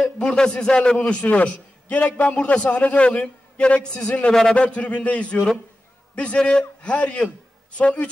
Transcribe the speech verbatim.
burada sizlerle buluşturuyor. Gerek ben burada sahnede olayım, gerek sizinle beraber tribünde izliyorum. Bizleri her yıl son üç